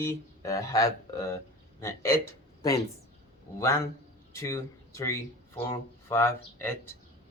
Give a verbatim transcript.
He uh, had uh, eight pens. One, two, three, four, five, eight,